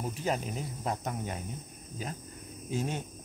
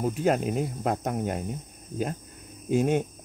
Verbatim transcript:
Kemudian ini batangnya ini, ya, ini